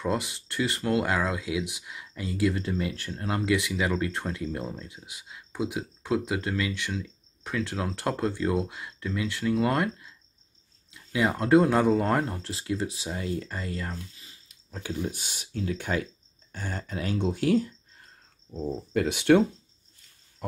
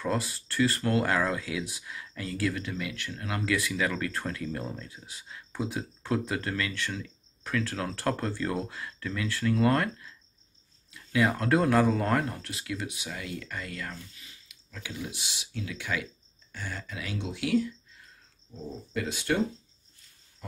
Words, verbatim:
across, two small arrowheads, and you give a dimension, and I'm guessing that'll be twenty millimeters. Put the, put the dimension printed on top of your dimensioning line. Now I'll do another line. I'll just give it, say, a, um, I could, let's indicate uh, an angle here, or better still,